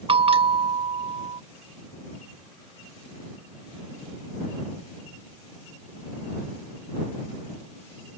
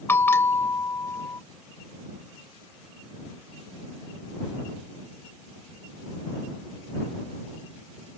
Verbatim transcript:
(no speech)